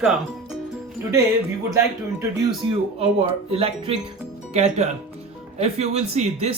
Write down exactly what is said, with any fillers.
Welcome. Today we would like to introduce you our electric kettle. If you will see, this